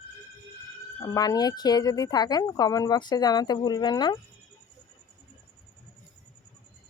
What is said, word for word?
বানিয়ে খেয়ে যদি থাকেন কমেন্ট বক্সে জানাতে ভুলবেন না।